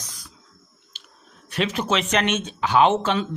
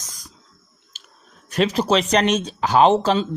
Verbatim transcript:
Fifth question is how con